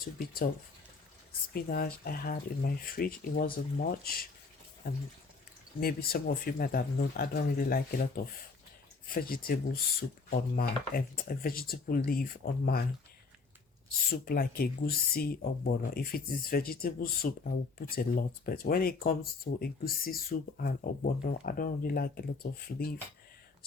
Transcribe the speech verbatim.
two bits of spinach I had in my fridge. It wasn't much, and maybe some of you might have known I don't really like a lot of vegetable soup on my a, a vegetable leaf on my soup, like a egusi or ogbono. If it is vegetable soup, I will put a lot, but when it comes to a egusi soup and ogbono, I don't really like a lot of leaf.